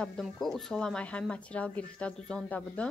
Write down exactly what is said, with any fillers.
Dabdım ku, usolamay ham material girifta duzon dabdım.